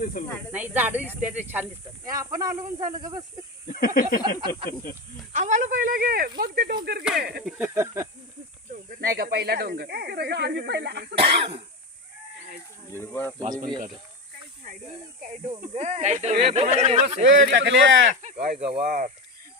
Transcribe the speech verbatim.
नाही झाड दिसते ते छान दिसतात. आपण आणून झालं का बस. आम्हाला पहिला घे मग ते डोंगर घे. नाही का पहिला डोंगर आम्ही पहिला काय डोंगर काय गवार